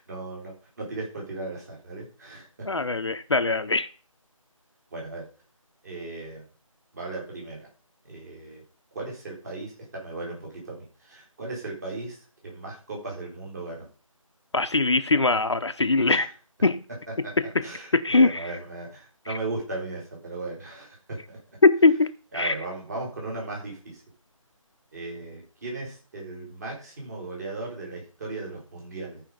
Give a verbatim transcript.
No, no, no tires por tirar al azar, ¿dale? Ah, dale, dale, dale. Bueno, a ver. Eh, va la primera. Eh, ¿cuál es el país? Esta me vale un poquito a mí. ¿Cuál es el país que más copas del mundo ganó? Facilísima, Brasil. Bueno, a ver, me- no me gusta a mí eso, pero bueno. A ver, vamos, vamos con una más difícil. Eh, ¿quién es el máximo goleador de la historia de los mundiales?